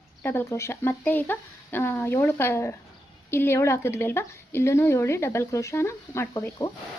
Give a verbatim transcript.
Double crochet. ಮತ್ತು ಈಗ ಏಳು ಕ ಇಲ್ಲಿ ಏಳು ಹಾಕಿದ್ವಿ ಅಲ್ವಾ, ಇಲ್ಲೂ ಏಳು ಡಬಲ್ ಕ್ರೋಶನ ಮಾಡ್ಕೋಬೇಕು.